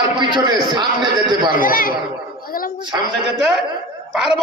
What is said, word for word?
পিছনে সামনে যেতে পারবো, সামনে যেতে পারবো।